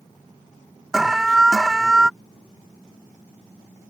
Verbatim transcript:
(no speech)